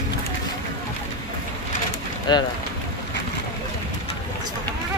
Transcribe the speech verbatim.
Ada, ada.